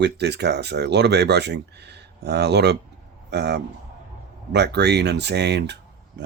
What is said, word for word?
with this car. So a lot of airbrushing, uh, a lot of um, black, green and sand,